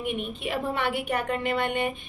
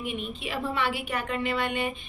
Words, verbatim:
नहीं कि अब हम आगे क्या करने वाले हैं,